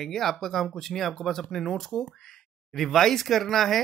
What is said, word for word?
आपका काम कुछ नहीं है, आपको बस अपने नोट्स को रिवाइज करना है